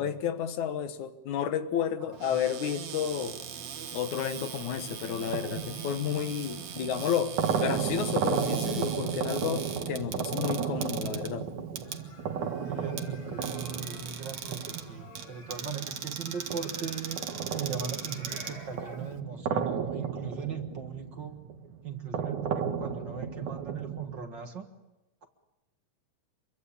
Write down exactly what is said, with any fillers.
Hoy que ha pasado eso, no recuerdo haber visto otro evento como ese, pero la verdad que fue muy, digámoslo, gracioso, pero muy serio, porque era algo que no pasa muy común, la verdad. Pero de todas maneras, es que es un deporte que me llama la atención porque está lleno de emociones, ¿no? Incluso en el público, incluso en el público cuando uno ve que mandan el jonronazo,